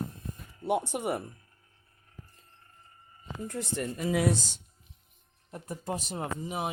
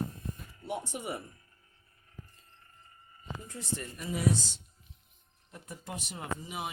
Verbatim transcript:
Lots of them. Interesting. And there's at the bottom of nine.